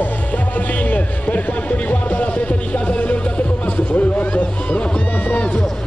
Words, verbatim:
Cavallin per quanto riguarda l'atleta di casa dell'Olgateco maschio, poi Rocco, Rocco D'Ambrosio